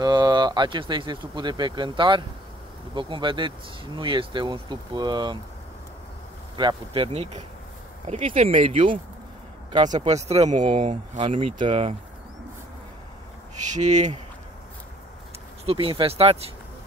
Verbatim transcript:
Acesta este stupul de pe cântar. După cum vedeți, nu este un stup prea puternic, adică este mediu, ca să păstrăm o anumită. Și stupii infestați